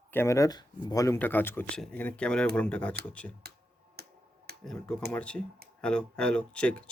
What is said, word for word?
ক্যামেরার ভলিউমটা কাজ করছে, এখানে ক্যামেরার ভলিউমটা কাজ করছে। টোকা মারছি, হ্যালো হ্যালো চেক